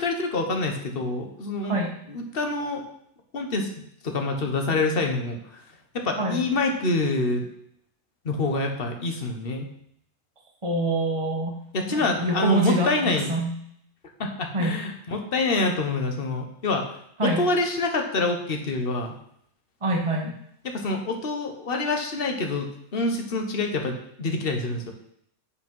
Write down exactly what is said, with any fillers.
聞かれてるかわかんないですけど、そのはい。歌のコンテンツとかまあちょっと出される際にも、やっぱはい。いいマイクの方がやっぱいいっすもんね。ほいや、ちのー。は、あの、もっ横文字がたいない、たくさん。はい。もったいないなと思うのが、その、要は、はい。音割れしなかったら OK っていうよりは、はい。はい。やっぱその音割れはしてないけど、音質の違いってやっぱ出てきたりするんですよ。